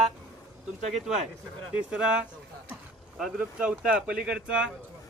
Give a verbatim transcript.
तुमचा कितवा आहे? तिसरा. हा ग्रुप चौथा. पलीकडचा